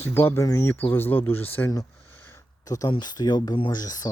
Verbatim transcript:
Хіба би мені повезло дуже сильно, то там стояв би, може, сам.